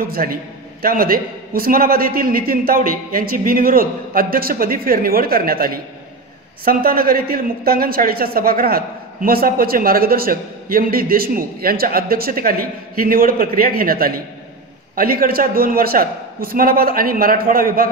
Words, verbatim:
झाली। त्यामध्ये उस्मानाबाद येथील नितीन तावडे यांची बिनविरोध अध्यक्षपदी फेरनिवड करण्यात आली। समतानगर येथील मुक्तांगण शाळेच्या सभागृहात मसापचे मार्गदर्शक एम डी देशमुख यांच्या अध्यक्षतेखाली ही निवड प्रक्रिया घेण्यात आली। अलीकडच्या दोन वर्षात उस्मानाबाद आणि मराठवाडा विभाग